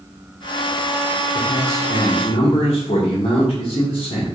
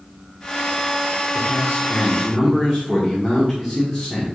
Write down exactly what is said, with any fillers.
The hex and numbers for the amount is in the center.